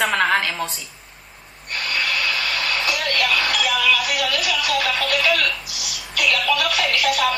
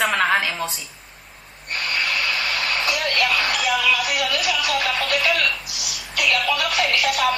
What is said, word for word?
menahan emosi. Ya, yang yang masih serius yang saya takutin kan tiga pondok saya bisa sampai